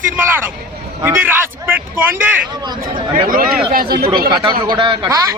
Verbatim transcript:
సినిమాలు ఆడవు. ఇది రాసి పెట్టుకోండి.